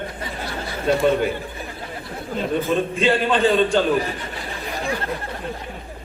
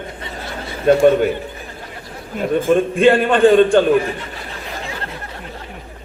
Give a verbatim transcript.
जब्बार भाई परत ती आणि माझ्यावरच चालू होती.